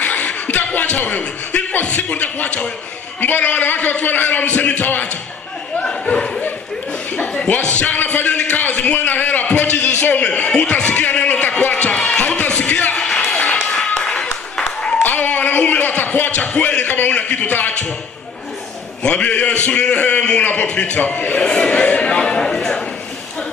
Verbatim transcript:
nitakuacha wewe. Iko siku nitakuacha wewe. Mbona wanawake wakiwa na hela msemi nitawaacha? Wasichana fanyeni kazi, muwe na hela, pochi zisome. Utasikia neno nitakuacha? Hautasikia. Hawa wanaume watakuacha kweli kama una kitu utaachwa. Mwambie Yesu ni rehemu unapopita.